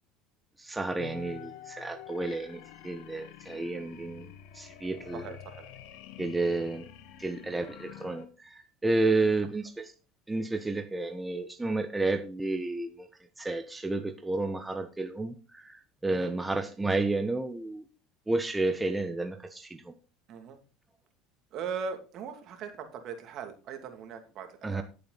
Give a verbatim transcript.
السهر يعني لساعات طويلة يعني ديال التعيّا ما بين السلبيات ال صحيح، صحيح. ديال ديال الألعاب الإلكترونية. آآ بالنسبة بالنسبة لك يعني شنو هُما الألعاب اللي ممكن تساعد الشباب يطوّروا المهارات ديالهم، آآ مهارات معيّنة، وواش فعلًا زعما كتفيدهم؟ اهم. آآ هو في الحقيقة بطبيعة الحال أيضًا هناك بعض أها، الألعاب